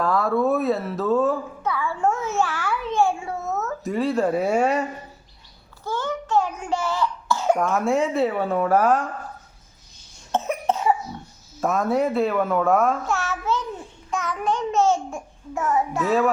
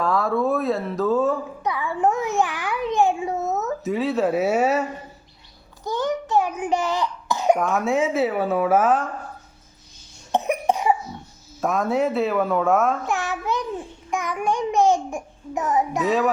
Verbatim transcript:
ಯಾರು ಎಂದು ತಿಳಿದರೆ ತಾನೇ ದೇವನೋಡ ತಾನೇ ದೇವನೋಡ ದೇವ